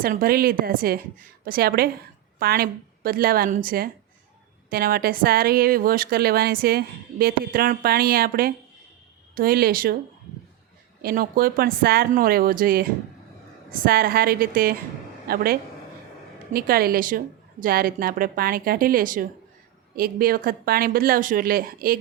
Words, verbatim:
વાસણ ભરી લીધા છે. પછી આપણે પાણી બદલાવાનું છે. તેના માટે સારી એવી વોશ કરી લેવાની છે. બેથી ત્રણ પાણીએ આપણે ધોઈ લઈશું. એનો કોઈ પણ સાર ન રહેવો જોઈએ. સાર સારી રીતે આપણે નીકાળી લઈશું. જો આ રીતના આપણે પાણી કાઢી લઈશું. એક બે વખત પાણી બદલાવશું એટલે એક